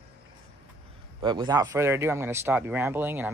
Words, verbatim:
But without further ado, I'm going to stop rambling and I'm